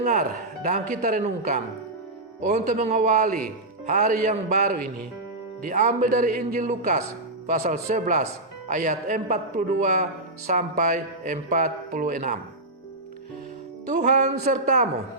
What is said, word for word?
Dengar dan kita renungkan untuk mengawali hari yang baru ini diambil dari Injil Lukas pasal sebelas ayat empat puluh dua sampai empat puluh enam. Tuhan sertamu.